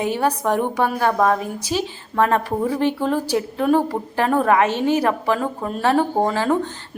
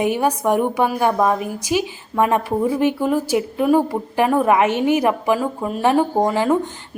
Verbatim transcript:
దైవ స్వరూపంగా భావించి మన పూర్వీకులు చెట్టును పుట్టను రాయిని రప్పను కొండను కోనను